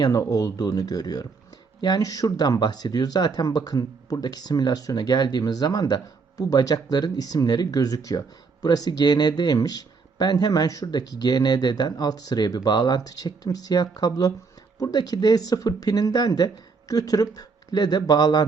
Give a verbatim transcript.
yana olduğunu görüyorum. Yani şuradan bahsediyor. Zaten bakın buradaki simülasyona geldiğimiz zaman da bu bacakların isimleri gözüküyor. Burası G N D'ymiş. Ben hemen şuradaki G N D'den alt sıraya bir bağlantı çektim, siyah kablo. Buradaki D sıfır pininden de götürüp L E D'e bağlantı